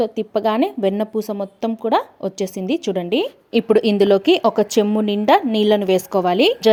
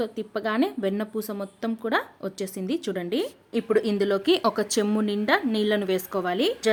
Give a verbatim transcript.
తిప్పగానే వెన్నపూస మొత్తం కూడా వచ్చేసింది చూడండి. ఇప్పుడు ఇందులోకి ఒక చెంబు నిండా నీళ్లను వేసుకోవాలి.